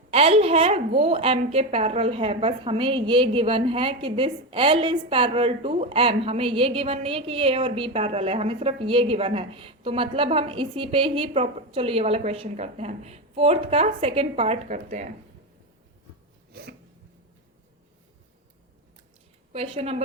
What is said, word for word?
L है वो M के पैरेलल है, बस हमें ये गिवन है कि this L is parallel to M, हमें ये गिवन नहीं है कि ये A और B पैरेलल है, हमें सिर्फ ये गिवन है। तो मतलब हम इसी पे ही प्रॉपर, चलो ये वाला क्वेश्चन करते हैं, फोर्थ का सेकंड पार्ट करते हैं। Question number